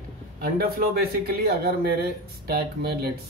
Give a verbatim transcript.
underflow basically अगर मेरे stack में लेट्स